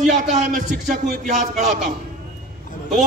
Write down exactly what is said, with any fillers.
आता है, मैं शिक्षक हूं, इतिहास पढ़ाता हूं, तो